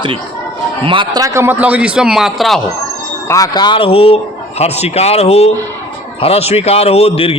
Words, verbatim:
मात्रा का मतलब जिसमें मात्रा हो, आकार हो, हर्षिकार हो, ह्रस्वीकार हो, दीर्घ